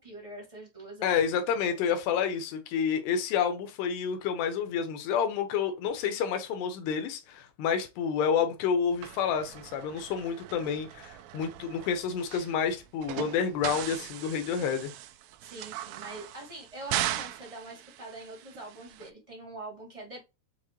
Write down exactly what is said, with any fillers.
Theater, essas duas. É, exatamente, eu ia falar isso, que esse álbum foi o que eu mais ouvi as músicas. É o álbum que eu não sei se é o mais famoso deles, mas, tipo, é o álbum que eu ouvi falar, assim, sabe? Eu não sou muito também, muito, não conheço as músicas mais, tipo, underground, assim, do Radiohead. Sim, sim, mas, assim, eu acho que você dá uma escutada em outros álbuns dele. Tem um álbum que é The